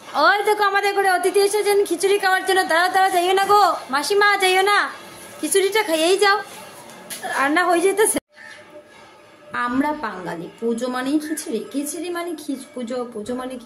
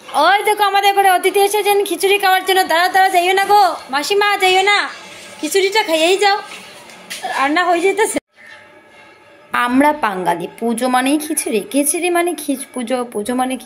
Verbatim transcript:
ওই দেখো আমাদের ঘরে অতিথি এসেছেন খিচুড়ি খাওয়ার জন্য। দাঁড়া দাঁড়া যাইও না গো মাসিমা, যাইও না, খিচুড়িটা খাইয়েই যাও, রান্না হয়ে যেতেছে। আমরা বাঙালি, পুজো মানেই খিচুড়ি, খিচুড়ি মানে খিচ পুজো, পুজো মানে